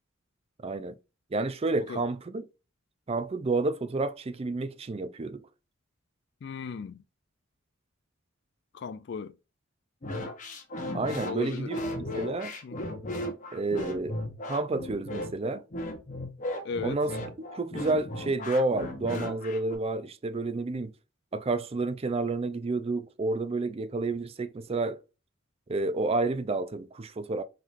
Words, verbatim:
Aynen. Yani şöyle O da. kampı kampı doğada fotoğraf çekebilmek için yapıyorduk. Hmm, kampı Aynen. Böyle olabilir. gidiyoruz mesela, Hı hı. e, kamp atıyoruz mesela. Ondan Evet. sonra çok güzel şey doğa var. Doğa manzaraları var. İşte böyle ne bileyim akarsuların kenarlarına gidiyorduk. Orada böyle yakalayabilirsek mesela, e, o ayrı bir dal tabii kuş fotoğraf.